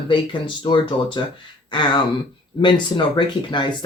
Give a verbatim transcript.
vacant store daughter, um, men to not recognize